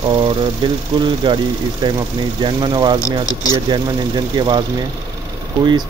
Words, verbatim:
और बिल्कुल गाड़ी इस टाइम अपनी जेन्युइन आवाज़ में आ चुकी है, जेन्युइन इंजन की आवाज़ में, कोई इस